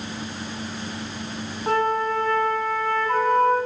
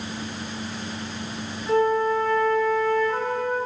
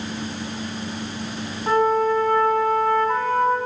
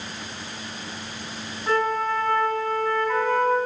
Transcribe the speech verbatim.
(no speech)